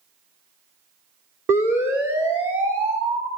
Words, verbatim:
(no speech)